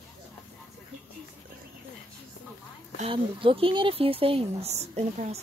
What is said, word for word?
I'm looking at a few things in the process.